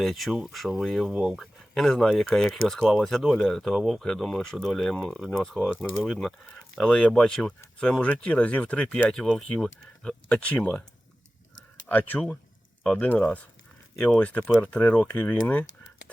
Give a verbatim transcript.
Я чув, що виїв вовк. Я не знаю, яка як його склалася доля того вовка. Я думаю, що доля йому в нього склалась незавидна. Але я бачив в своєму житті разів три-п'ять вовків очима. А чув один раз. І ось тепер три роки війни.